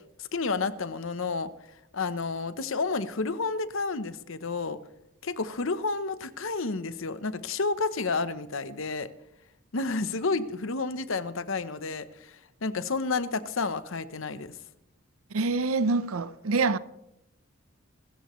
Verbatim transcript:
好きにはなったものの、あの、私主に古本で買うんですけど、結構古本も高いんですよ。なんか希少価値があるみたいで、なんかすごい古本自体も高いので、なんかそんなにたくさんは買えてないです。えー、なんか、レアな。